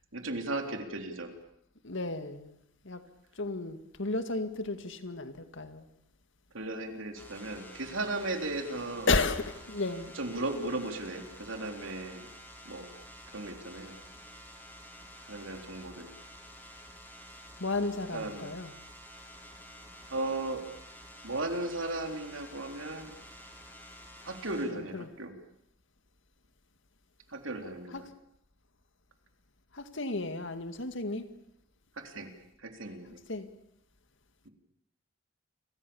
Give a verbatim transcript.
이거 좀 이상하게 느껴지죠? 네. 약 좀 돌려서 힌트를 주시면 안 될까요? 돌려서 힌트를 주자면 그 사람에 대해서 네. 좀 물어, 물어보실래요? 그 사람의 뭐 그런 거 있잖아요. 그런 대한 정보를. 뭐 하는 사람일까요? 어, 뭐 하는 사람이냐고 하면 학교를 다녀요. 학교. 학교를 다닙니다. 학, 학생이에요? 아니면 선생님? 학생. 학생이요. 학생.